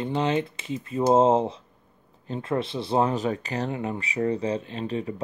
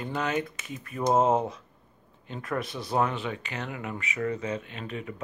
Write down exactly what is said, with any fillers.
night. Keep you all interested as long as I can, and I'm sure that ended about